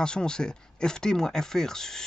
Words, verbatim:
C'est F T moins F R